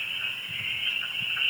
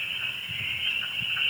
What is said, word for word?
(no speech)